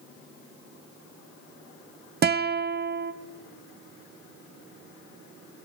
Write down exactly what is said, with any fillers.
(no speech)